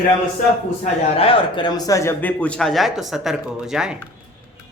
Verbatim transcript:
क्रमशः पूछा जा रहा है और क्रमशः जब भी पूछा जाए तो सतर्क हो जाएं।